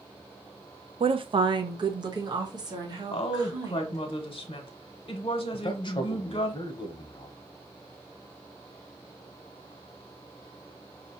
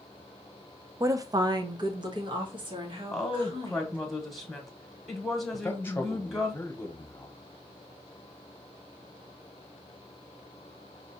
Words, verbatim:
What a fine, good-looking officer, and how Oh, kind. cried Mother De Smet. It was as if the good God... Very little now.